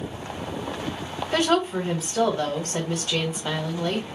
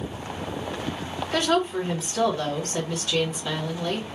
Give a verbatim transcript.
"There's hope for him still, though," said Miss Jane smilingly.